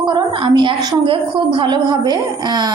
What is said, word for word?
উপকরণ আমি একসঙ্গে খুব ভালোভাবে